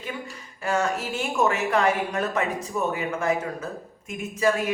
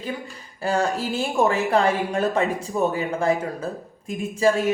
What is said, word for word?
ഇനിയും കുറേ കാര്യങ്ങൾ പഠിച്ചു പോകേണ്ടതായിട്ടുണ്ട്. തിരിച്ചറിയ